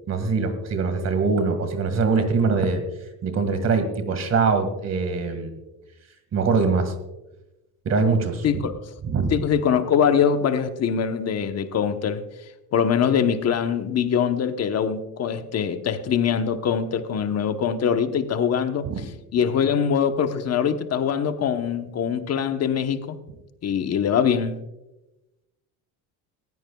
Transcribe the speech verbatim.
No sé si, lo, si conoces alguno o si conoces algún streamer de, de Counter-Strike, tipo Shroud, eh, no me acuerdo quién más, pero hay muchos. Sí, con- sí, sí, conozco varios, varios streamers de, de Counter, por lo menos de mi clan Beyonder, que él aún co- este, está streameando Counter con el nuevo Counter ahorita y está jugando. Y él juega en modo profesional ahorita, está jugando con, con un clan de México y, y le va bien.